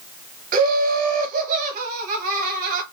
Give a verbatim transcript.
(no speech)